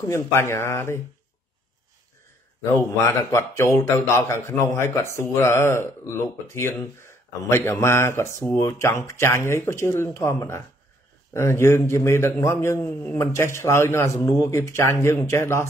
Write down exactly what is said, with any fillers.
có miền Panya đi đâu mà là quạt trâu tao đào càng khăn hay quạt xua là lục thiên mấy ở ma quạt xua trong chàng ấy có chứ riêng thoa mà nè dương chỉ mình được nói nhưng mình chết lời nó dùng nua cái chàng dương chết đó